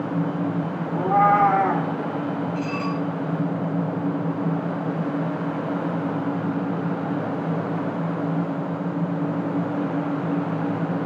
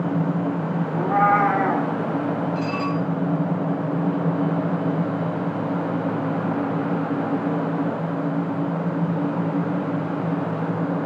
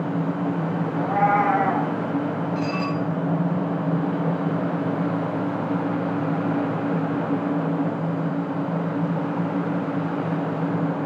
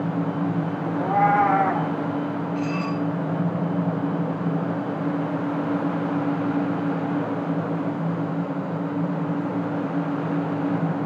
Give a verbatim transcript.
(no speech)